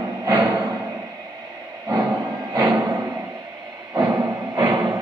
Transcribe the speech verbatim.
(no speech)